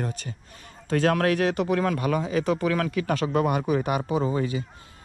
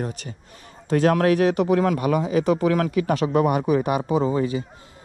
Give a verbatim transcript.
হচ্ছে। তো এই যে আমরা এই যে এত পরিমাণ ভালো এত পরিমাণ কীটনাশক ব্যবহার করি, তারপরও এই যে